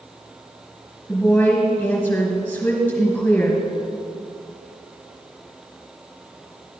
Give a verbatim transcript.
The boy answered swift and clear.